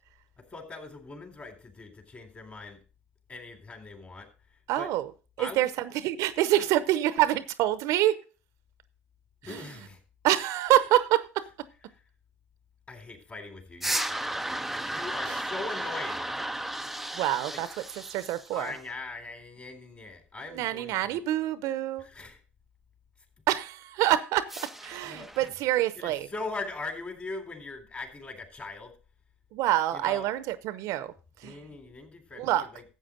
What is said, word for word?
I thought that was a woman's right to do, to change their mind anytime they want. But Oh, is I there was something is there something you haven't told me? I hate fighting with you. You, you are so annoying. Well, Like, that's what sisters are for. I am Nanny going nanny to. boo boo. But It's seriously, so hard to argue with you when you're acting like a child. well, You I know. learned it from you. You learned it from me. Look, Like